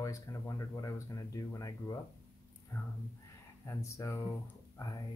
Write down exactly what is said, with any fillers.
always kind of wondered what I was going to do when I grew up, um, and so I